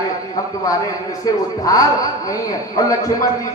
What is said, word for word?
हम तुम्हारे से उद्धार नहीं है। और लक्ष्मण जी